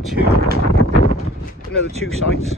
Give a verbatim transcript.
two, another two sites.